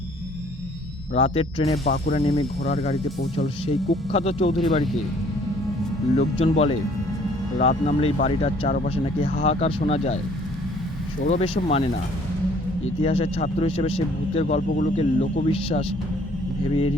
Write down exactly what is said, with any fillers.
রাতের ট্রেনে বাঁকুড়া নেমে ঘোড়ার গাড়িতে পৌঁছল সেই কুখ্যাত চৌধুরী বাড়িতে। লোকজন বলে রাত নামলেই বাড়িটার চারপাশে নাকি হাহাকার শোনা যায়। সৌরভ এসব মানে না। ইতিহাসের ছাত্র হিসেবে সে ভূতের গল্পগুলোকে লোকবিশ্বাস ভেবে